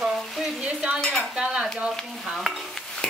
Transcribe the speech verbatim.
绿皮、香叶、干辣椒、冰糖。